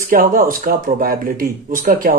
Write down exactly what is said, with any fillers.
क्या होगा, उसका प्रोबेबिलिटी, उसका क्या